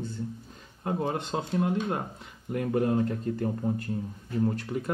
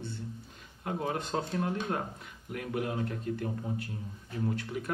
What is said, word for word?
Agora é só finalizar. Lembrando que aqui tem um pontinho de multiplicação.